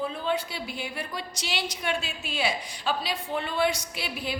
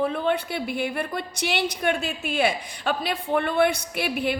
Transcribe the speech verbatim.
followers के behaviour को change कर देती है, अपने फॉलोअर्स के बिहेवियर